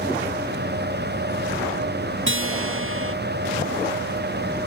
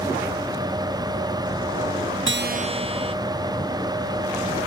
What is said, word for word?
(no speech)